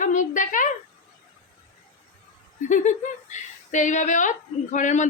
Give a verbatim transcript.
মুখ দেখা। তো এইভাবে ও ঘরের মধ্যে